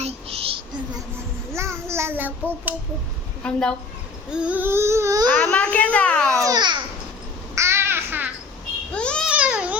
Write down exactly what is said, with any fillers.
আম দাও, আমাকে দাও।